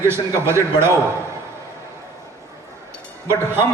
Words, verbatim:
education का budget बढ़ाओ, but हम